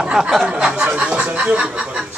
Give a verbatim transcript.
最初の写真記憶がこれです。